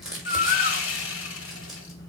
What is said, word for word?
(no speech)